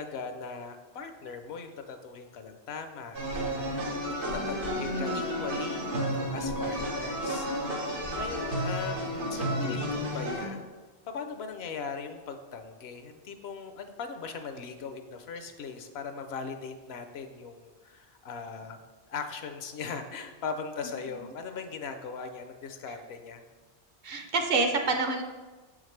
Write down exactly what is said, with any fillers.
talaga na partner mo yung tatatuhin ka ng tama. Tatatuhin ka equally as partners. Ngayon, um, sa pagligaw ba yan, paano ba nangyayari yung pagtanggi? Yung tipong, ano, paano ba siya manligaw in the first place para ma-validate natin yung uh, actions niya papunta sa'yo? Ano ba yung ginagawa niya? Anong diskarte niya? Kasi sa panahon